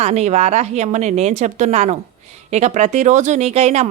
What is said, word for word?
అని వారాహి అమ్మని నేను చెప్తున్నాను. ఇక ప్రతిరోజు నీకైనా